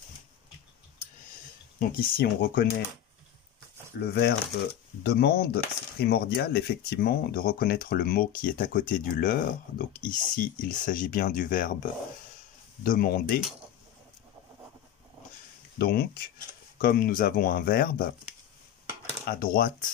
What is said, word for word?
Donc ici, on reconnaît le verbe demande. C'est primordial, effectivement, de reconnaître le mot qui est à côté du leur. Donc ici, il s'agit bien du verbe demander. Donc, comme nous avons un verbe, à droite